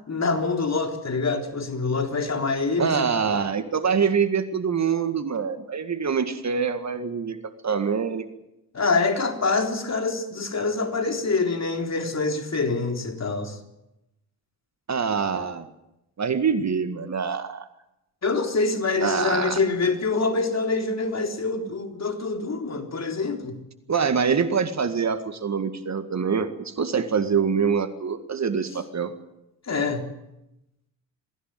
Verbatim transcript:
na mão do Loki, tá ligado? Tipo assim, o Loki vai chamar ele. Ah, então vai reviver todo mundo, mano. Vai reviver o Homem de Ferro, vai reviver Capitão América. Ah, é capaz dos caras, dos caras aparecerem, né? Em versões diferentes e tal. Ah, vai reviver, mano. Ah. Eu não sei se vai necessariamente ah. reviver, porque o Robert Downey Júnior vai ser o, o doutor Doom, mano, por exemplo. Uai, mas ele pode fazer a função do Homem de Ferro também, mano. Você consegue fazer o mesmo ator, fazer dois papéis. É.